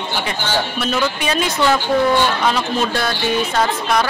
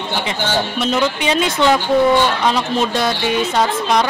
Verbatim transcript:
Oke, okay. Menurut Pian nih selaku anak muda di saat sekarang